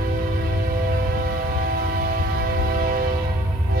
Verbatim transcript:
(no speech)